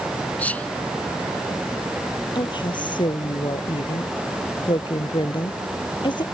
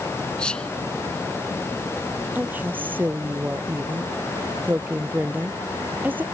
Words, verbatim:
How can I say you are evil? Broken Brenda. As if